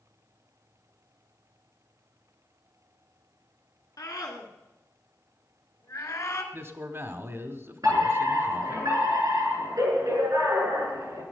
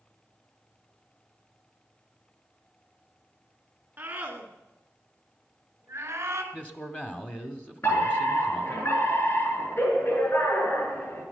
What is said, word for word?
Discorval is, of course, in the coffin.